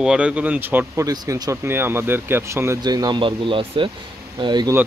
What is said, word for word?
order করেন ঝটপট screenshot নিয়ে আমাদের ক্যাপশনের যে নাম্বারগুলো আছে এগুলো